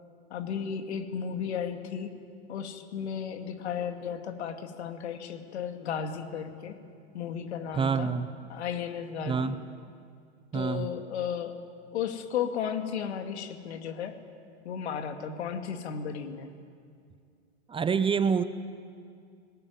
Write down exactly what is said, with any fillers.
अभी एक मूवी आई थी, उसमें दिखाया गया था पाकिस्तान का एक शिप था गाज़ी करके, मूवी का नाम हाँ था हाँ आईएनएस गाज़ी। हाँ तो हाँ। अ, उसको कौन-सी हमारी शिप ने जो है वो मारा था, कौन-सी सबमरीन ने? अरे ये मूवी